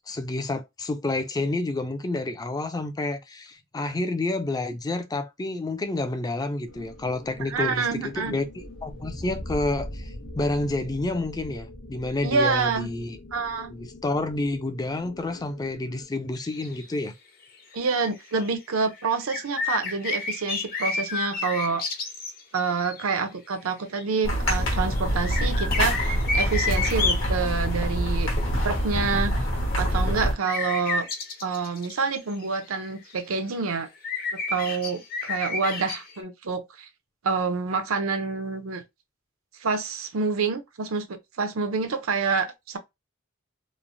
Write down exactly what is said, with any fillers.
Segi sap supply chain-nya juga mungkin dari awal sampai akhir dia belajar, tapi mungkin nggak mendalam gitu ya. Kalau teknik Mhm logistik itu mhm. berarti fokusnya ke barang jadinya mungkin ya, di mana Iya, dia di heeh. di store di gudang terus sampai didistribusiin gitu ya? Iya, lebih ke prosesnya, Kak. Jadi efisiensi prosesnya kalau, eee, kayak aku kata aku tadi, eee, transportasi kita efisiensi rute dari truknya, atau enggak kalau, eee, misal nih pembuatan packaging ya, atau kayak wadah untuk, mmm, makanan fast moving fast move fast moving itu kayak sep